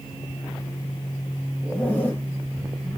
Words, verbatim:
(no speech)